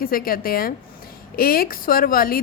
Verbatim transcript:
किसे कहते हैं? एक स्वर वाली